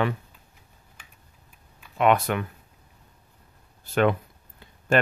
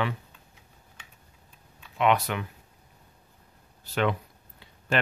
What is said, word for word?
Awesome. So